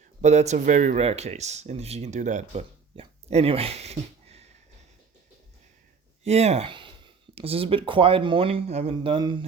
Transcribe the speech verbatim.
But that's a very rare case, and if you can do that, but yeah. Anyway. Yeah. This is a bit quiet morning. I haven't done